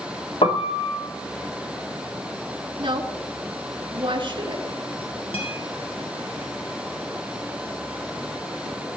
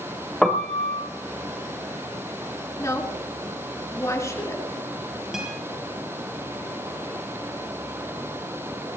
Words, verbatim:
No. Why should I?